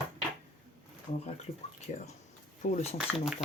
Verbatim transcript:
Oracle coup de cœur pour le sentimental.